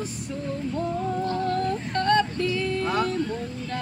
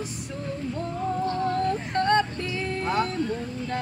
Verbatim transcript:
Sumukapi mo na.